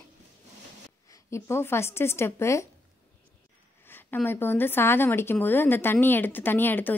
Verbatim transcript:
இப்போது first step நம்ம இப்போ வந்து சாதம் வடிக்கும்போது அந்த தண்ணியை எடுத்து தனியாக எடுத்து